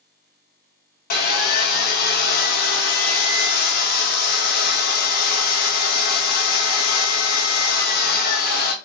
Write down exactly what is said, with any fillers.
(no speech)